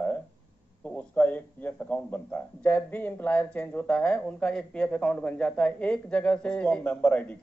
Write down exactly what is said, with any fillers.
है तो उसका एक पीएफ अकाउंट बनता है। जब भी एम्प्लॉयर चेंज होता है उनका एक पीएफ अकाउंट बन जाता है। एक जगह से मेंबर आईडी